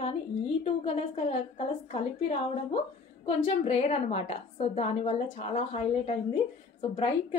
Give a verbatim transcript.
కానీ ఈ two colours colours కలిపి రావడము కొంచెం రేర్ అనమాట. సో దానివల్ల చాలా హైలైట్ అయింది. So bright